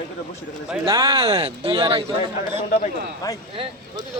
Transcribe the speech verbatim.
না দুই আড়াই